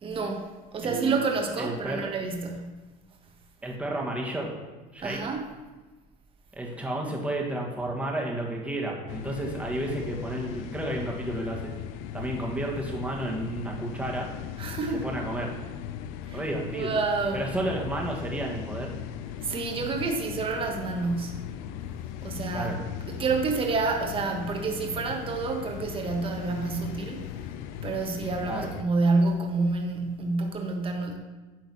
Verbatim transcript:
No, o sea, sí lo conozco, el pero no lo he visto. El perro amarillo, Jake. Ajá. El chabón se puede transformar en lo que quiera. Entonces hay veces que pone, creo que hay un capítulo que lo hace, también convierte su mano en una cuchara y se pone a comer. Re divertido. Wow. Pero solo las manos serían el poder. Sí, yo creo que sí, solo las manos. O sea, claro. Creo que sería, o sea, porque si fueran todo, creo que sería todavía más útil. Pero si hablamos claro. como de algo común, un poco no tan